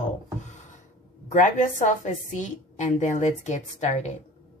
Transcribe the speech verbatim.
Grab yourself a seat and then let's get started.